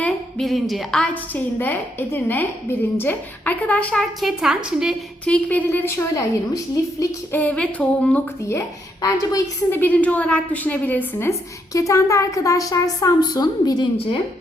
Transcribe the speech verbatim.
birinci. Ayçiçeğinde Edirne birinci. Arkadaşlar keten, şimdi TÜİK verileri şöyle ayırmış. Liflik ve tohumluk diye. Bence bu ikisini de birinci olarak düşünebilirsiniz. Ketende arkadaşlar Samsun birinci.